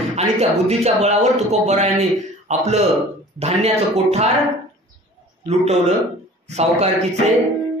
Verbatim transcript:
आणि त्या बुद्धीच्या बळावर तुकोबरायाने आपलं धान्याचं कोठार लुटवलं, सावकारकीचे